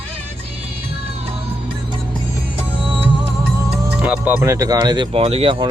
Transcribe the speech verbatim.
ਆਪਾਂ ਆਪਣੇ ਟਿਕਾਣੇ ਤੇ ਪਹੁੰਚ ਗਏ। ਹੁਣ